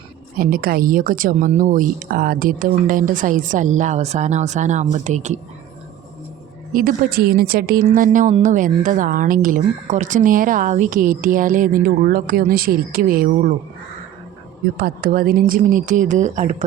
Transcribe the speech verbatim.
എൻ്റെ കൈയൊക്കെ ചുമന്നു പോയി. ആദ്യത്തെ ഉണ്ടേൻ്റെ സൈസല്ല അവസാനം അവസാനം ആകുമ്പോഴത്തേക്ക്. ഇതിപ്പോൾ ചീനച്ചട്ടിയിൽ നിന്ന് തന്നെ ഒന്ന് വെന്തതാണെങ്കിലും കുറച്ച് നേരം ആവി കയറ്റിയാലേ ഇതിൻ്റെ ഉള്ളൊക്കെ ഒന്ന് ശരിക്ക് വേവുള്ളൂ. ഒരു പത്ത് പതിനഞ്ച് മിനിറ്റ് ഇത് അടുപ്പത്ത്